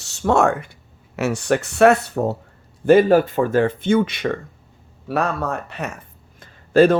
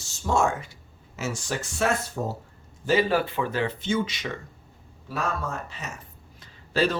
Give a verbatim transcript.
smart and successful, they look for their future, not my path. They don't